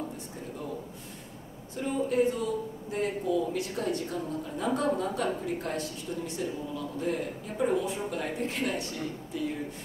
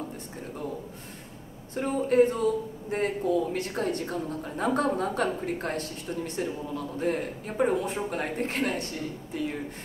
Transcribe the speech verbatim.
んですけれど、それを映像でこう短い時間の中で何回も何回も繰り返し人に見せるものなので、やっぱり面白くないといけないしっていう